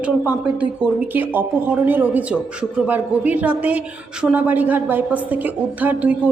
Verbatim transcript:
Petrol পাম্পের দুই কর্মীকে অপহরণের অভিযোগ। শুক্রবার গভীর রাতে সোনাবাড়িঘাট বাইপাস থেকে উদ্ধার দুই